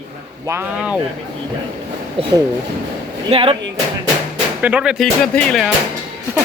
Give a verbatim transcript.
ว้าวโอ้โหเนี่ยรถเป็นรถเวทีเคลื่อนที่เลยครับ